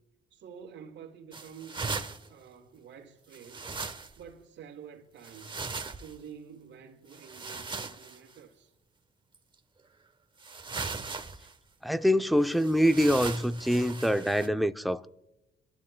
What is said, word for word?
So empathy becomes uh, widespread but shallow at times. Choosing when to engage really matters. I think social media also changed the dynamics of